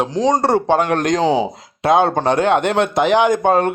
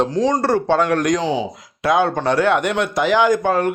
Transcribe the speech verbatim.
மூன்று படங்கள்லையும் டிராவல் பண்ணாரு. அதே மாதிரி தயாரிப்பாளர்களுக்கு